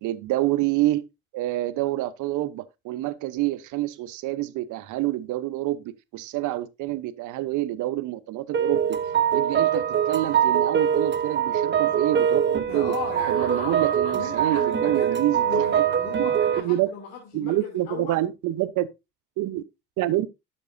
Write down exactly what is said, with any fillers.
للدوري دوري ابطال اوروبا، والمركز ايه الخامس والسادس بيتاهلوا للدوري الاوروبي، والسابع والثامن بيتاهلوا ايه لدوري المؤتمرات الاوروبي. يبقى انت بتتكلم في ان اول ثمان فرق بيشاركوا في ايه بطولات اوروبيه. طب لما اقول لك ان السنه دي في الدوري الانجليزي في حاجه